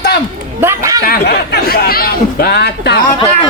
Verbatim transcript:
Batam! Batam! Batam! Batam!